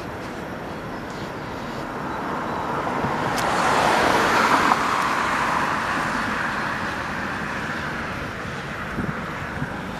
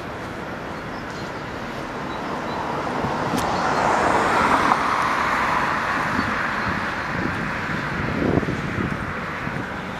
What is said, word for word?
(no speech)